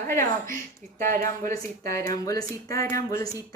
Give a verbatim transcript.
सीताराम सीताराम बोलो सीताराम बोलो सीताराम बोलो सीता